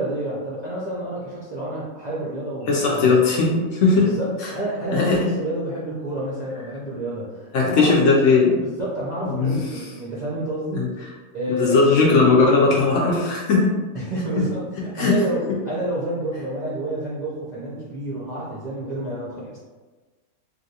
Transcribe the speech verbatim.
رياضية، طب أنا مثلًا أنا كشخص لو أنا حابب الرياضة لسه وباحب احتياطي. بالضبط، أنا أنا لو أنا شخص رياضي وباحب الكورة مثلًا أو باحب الرياضة، طب ما هاكتشف أعرف ده فين. بالضبط، طب ما أعرف الجديد، أنت فاهم أنت قصدي؟ بالضبط، آآ يمكن لمّا أجرّب أطلع باعرف. بالضبط، أنا لو أنا لو فان جوخ لو أنا جوايا فان جوخ وفنان كبير وهاعرف إزاي من غير ما يقرا القصص؟